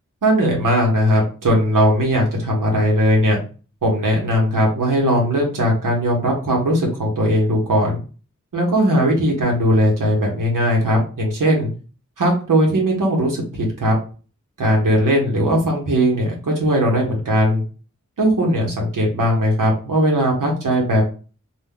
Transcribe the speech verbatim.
ถ้าเหนื่อยมากนะครับจนเราไม่อยากจะทำอะไรเลยเนี่ยผมแนะนำครับว่าให้ลองเริ่มจากการยอมรับความรู้สึกของตัวเองดูก่อนแล้วก็หาวิธีการดูแลใจแบบง่ายๆครับอย่างเช่นพักโดยที่ไม่ต้องรู้สึกผิดครับการเดินเล่นหรือว่าฟังเพลงเนี่ยก็ช่วยเราได้เหมือนกันแล้วคุณเนี่ยสังเกตบ้างไหมครับว่าเวลาพักใจแบบ